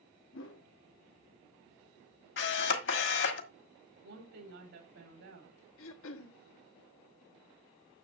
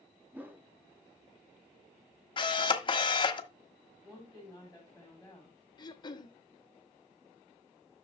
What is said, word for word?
One thing I have found out